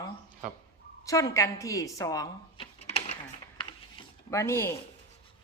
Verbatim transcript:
ครับชนกันที่สองวันนี้